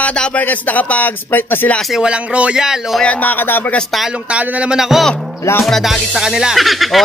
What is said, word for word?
Mga kadabarkas, nakapag-sprite na sila kasi walang royal. O yan mga kadabarkas, talong-talo na naman ako. Wala akong nadagit sa kanila. O